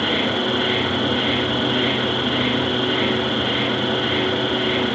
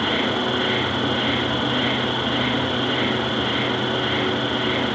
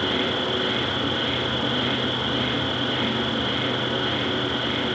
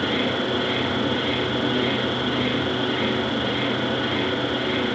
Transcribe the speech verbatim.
(no speech)